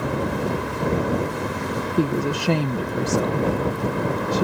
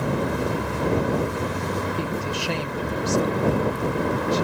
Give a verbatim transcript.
He was ashamed of herself. She